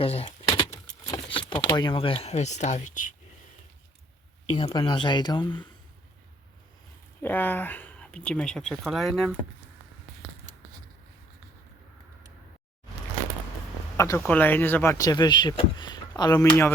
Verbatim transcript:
spokojnie mogę wystawić. I na pewno zejdą. Ja widzimy się przy kolejnym. A tu kolejny, zobaczcie, wysyp aluminiowy.